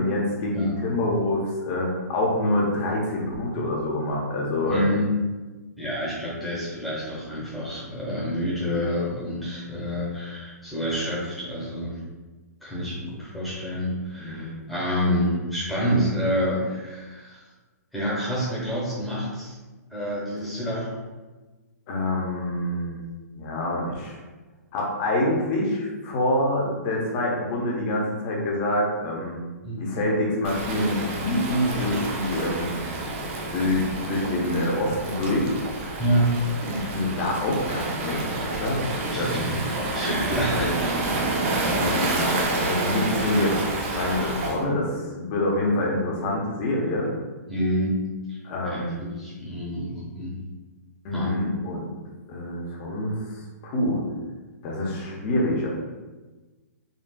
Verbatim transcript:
jetzt gegen die Timberwolves, ähm, auch nur dreizehn Punkte oder so gemacht. Also Mhm. Ja, ich glaube, der ist vielleicht auch einfach, äh, müde und, äh, so erschöpft. Also, kann ich mir gut vorstellen. mhm. Ähm, spannend. Äh, ja, krass, wer glaubst du macht's? Äh, dieses Jahr? Ähm, ja, ich habe eigentlich vor der zweiten Runde die ganze Zeit gesagt, ähm, die Celtics marschieren easy durch, ähm, durch, durch den äh, Osten durch. Ja. Und da auch. Das wird auf jeden Fall eine interessante Serie. Mhm. Ähm, mhm. Und äh, sonst, puh, das ist schwierig.